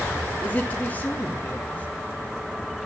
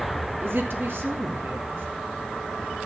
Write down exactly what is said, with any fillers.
Is it too soon?